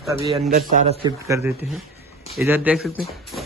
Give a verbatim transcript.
तभी अंदर सारा शिफ्ट कर देते हैं। इधर देख सकते हैं